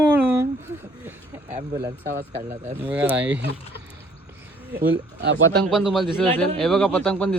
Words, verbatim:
Ambulance आवाज काढला तर बघा नाही फुल पतंग पण तुम्हाला दिसत असेल. हे बघा पतंग पण